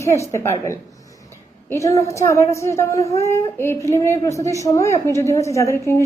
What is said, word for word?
দেখে আসতে পারবেন। এই জন্য হচ্ছে আমার কাছে যেটা মনে হয় এই প্রিলিমিনারি প্রস্তুতির সময় আপনি যদি হচ্ছে যাদের